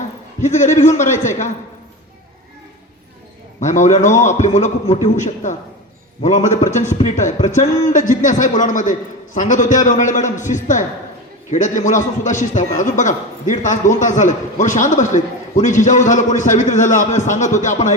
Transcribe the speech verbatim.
हीच गरिबी घेऊन मरायचंय का? माय माऊल्यानो, आपली मुलं खूप मोठी होऊ शकतात. मुलांमध्ये प्रचंड स्पिरिट आहे, प्रचंड जिज्ञासा आहे मुलांमध्ये. सांगत होत्या बेवनाळे मॅडम, शिस्त आहे. खेड्यातली मुलं असून सुद्धा शिस्त आहे. अजून बघा, दीड तास दोन तास झाले मुलं शांत बसलेत. कोणी जिजाऊ झालं, कोणी सावित्री झालं, आपल्याला सांगत होते, आपण